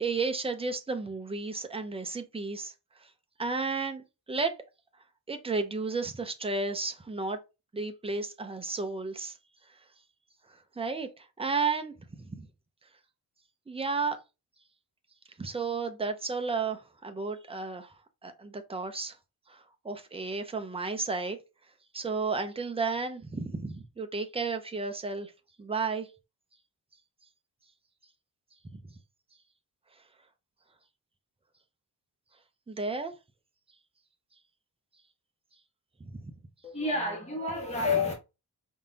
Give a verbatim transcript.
A I suggests the movies and recipes, and let it reduces the stress, not replace our souls, right? And yeah, so that's all uh, about uh, uh, the thoughts of A I from my side. So until then, you take care of yourself. Bye. There. Yeah, you are right.